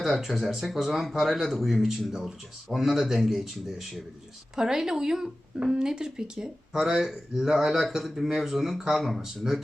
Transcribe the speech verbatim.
kadar çözersek o zaman parayla da uyum içinde olacağız. Onunla da denge içinde yaşayabileceğiz. Parayla uyum nedir peki? Parayla alakalı bir mevzunun kalmaması.